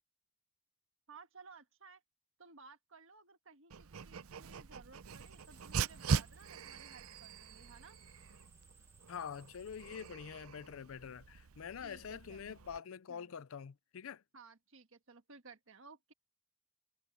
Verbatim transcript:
हाँ, चलो अच्छा है, तुम बात कर लो, अगर कहीं किसी चीज़ की मुझे ज़रूरत पड़ी तो तुम मुझे बता देना, मैं तुम्हारी हेल्प कर दूँगी, है ना? हाँ चलो, ये बढ़िया है, बेटर है, बेटर है। मैं ना ऐसा ठीक है है, तुम्हें चलो। बाद में कॉल हुँ। करता हूँ, ठीक है। हाँ, ठीक है, चलो फिर करते हैं, ओके।